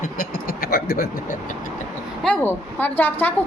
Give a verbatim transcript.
হ্যাঁ গো আর চাকু